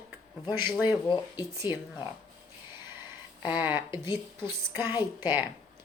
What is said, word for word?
важливо і цінно. Відпускайте